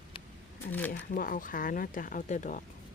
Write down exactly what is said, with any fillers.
อันนี้บ่เอาขาเนาะจ้ะเอาแต่ดอก